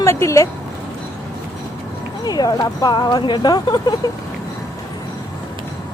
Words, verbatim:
പറ്റില്ലേ? അയ്യോടാ പാവം കേട്ടോ.